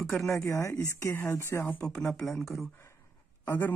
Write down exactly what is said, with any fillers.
करना क्या है, इसके हेल्प से आप अपना प्लान करो। अगर